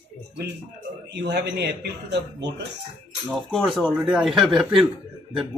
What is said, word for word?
Will you have any appeal to the voters? No, of course, already I have appealed that